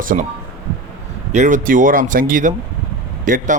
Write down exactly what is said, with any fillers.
வசனம். எழுபத்தி ஓராம் சங்கீதம் எட்டாம்